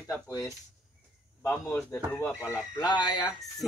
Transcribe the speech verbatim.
Pues vamos de rumba para la playa. Sí.